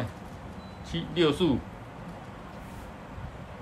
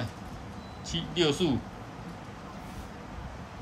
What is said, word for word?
七六十五。